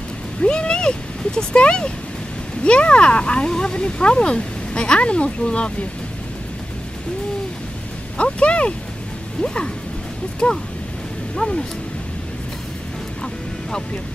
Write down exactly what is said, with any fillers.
Really? You can stay? Yeah, I don't have any problem. My animals will love you. Mm, okay. Yeah, let's go. Vámonos. I'll help you.